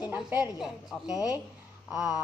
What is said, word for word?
ang period. Okay? Uh,